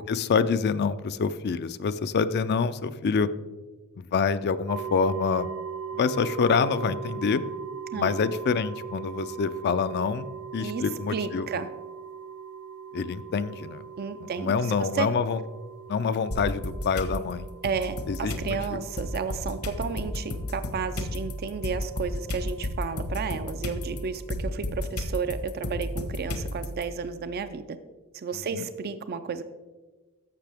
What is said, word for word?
E só dizer não para o seu filho, se você só dizer não, seu filho vai de alguma forma vai só chorar, não vai entender, mas é diferente quando você fala não e E explica o motivo. explica. Ele entende, né. Não é Entende. um Se não, não é você uma von não é uma vontade do pai ou da mãe, É, as existe um motivo. crianças, elas são totalmente capazes de entender as coisas que a gente fala pra elas, e eu digo isso porque eu fui professora, eu trabalhei com criança quase dez anos da minha vida. Se você Uhum. explica uma coisa